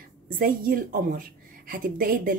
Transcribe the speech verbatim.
زي القمر، هتبداي